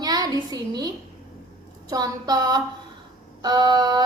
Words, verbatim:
Di sini contoh uh,